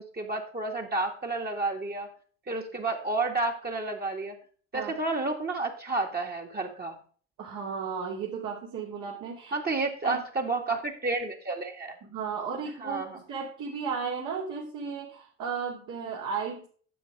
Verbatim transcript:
उसके बाद थोड़ा सा डार्क कलर लगा लिया, फिर उसके बाद और डार्क कलर लगा लिया, तो ऐसे हाँ थोड़ा लुक ना अच्छा आता है घर का। हाँ, ये तो काफी सही बोला आपने। हाँ तो ये आजकल बहुत काफी ट्रेंड में चले हैं। हाँ, और एक वो हाँ हाँ। स्टेप के भी आए हैं ना, जैसे